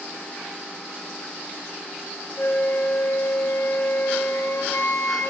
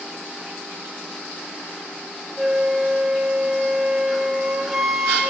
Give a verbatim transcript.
(no speech)